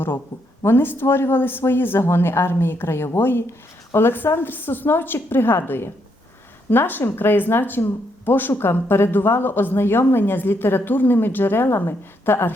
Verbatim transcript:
року. Вони створювали свої загони армії краєвої. Олександр Сосновчик пригадує, нашим краєзнавчим пошукам передувало ознайомлення з літературними джерелами та архівами